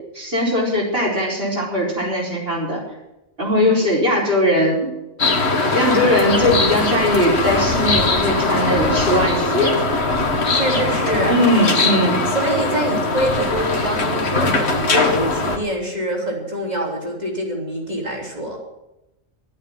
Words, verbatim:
先说是戴在身上或者穿在身上的，然后又是亚洲人，亚洲人就比较在意在室内不会穿那种室外鞋。是是是，嗯嗯。所以在你推的过程当中，体验是很重要的，就对这个谜底来说。